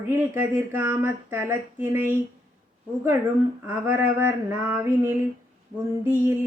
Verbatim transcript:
பொழில் கதிர்காமத் தலத்தினை புகழும் அவரவர் நாவினில் புந்தியில்